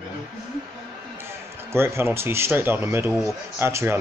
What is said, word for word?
Great penalty, straight down the middle. Adrian